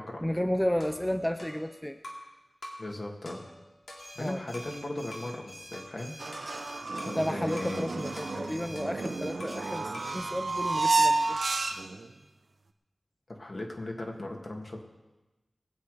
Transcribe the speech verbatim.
من غير متابعة الأسئلة أنت عارف الإجابات فين. بالظبط اه انا ما اه حليتهاش برضه غير مره بس فاهم. أنت أنا حليتها ثلاث مرات تقريبا وآخر ثلاثة آخر ستين سؤال دول ما جبتش جنبهم. طب حليتهم ليه ثلاث مرات طالما مش شاطر؟